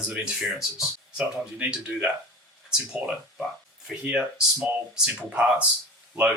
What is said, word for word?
of interferences. Sometimes you need to do that. It's important. But for here, small, simple parts, low